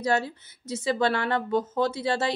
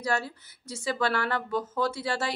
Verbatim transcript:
जा रही हूँ, जिससे बनाना बहुत ही ज़्यादा